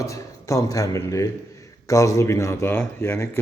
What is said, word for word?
Tam təmirli, qazlı binada, yəni